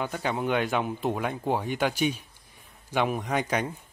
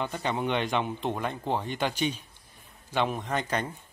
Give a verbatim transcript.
Tất cả mọi người, dòng tủ lạnh của Hitachi, dòng hai cánh